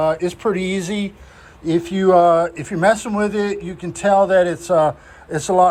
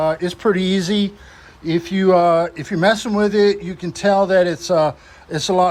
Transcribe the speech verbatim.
Uh, it's pretty easy. If you uh, if you're messing with it, you can tell that it's uh, it's a lot